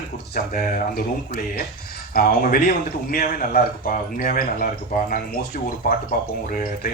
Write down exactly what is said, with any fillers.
கொடுத்துச்சு அந்த அந்த ரூம்குள்ளேயே. அவங்க வெளியே வந்துட்டு உண்மையாகவே நல்லா இருக்குப்பா உண்மையாகவே நல்லா இருக்குப்பா நாங்கள் மோஸ்ட்லி ஒரு பாட்டு பார்ப்போம், ஒரு ட்ரெயின்